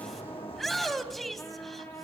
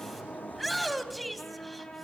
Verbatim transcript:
(no speech)